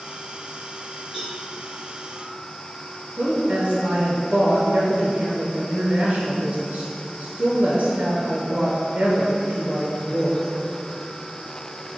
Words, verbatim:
Well, that's my thought. Beverly Campbell, of International Business, still lets have a thought ever to write war.